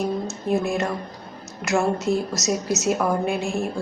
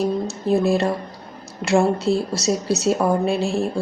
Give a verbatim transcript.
यूनेरा drunk थी, उसे किसी और ने नहीं